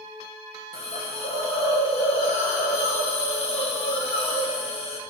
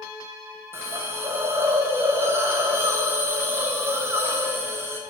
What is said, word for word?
(no speech)